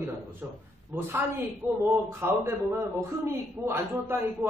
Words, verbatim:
이라는 거죠. 뭐 산이 있고 뭐 가운데 보면 뭐 흠이 있고 안 좋은 땅이 있고